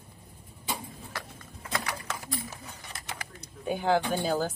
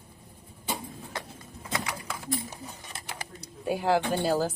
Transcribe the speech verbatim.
They have vanilla